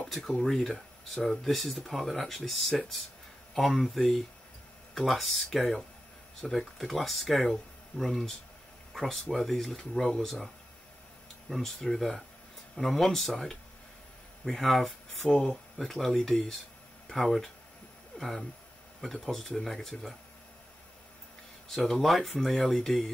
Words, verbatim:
optical reader. So this is the part that actually sits on the glass scale. So the, the glass scale runs across where these little rollers are, runs through there. And on one side we have four little L E Ds powered um, with the positive and negative there. So the light from the L E Ds